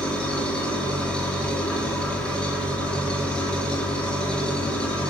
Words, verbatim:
(no speech)